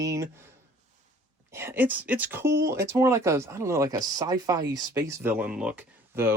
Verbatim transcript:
It's, it's cool. It's more like a, I don't know, like a sci-fi space villain look, though.